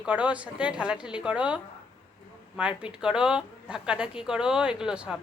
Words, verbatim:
করো, ওর সাথে ঠেলাঠেলি করো, মারপিট করো, ধাক্কাধাক্কি করো, এগুলো সব।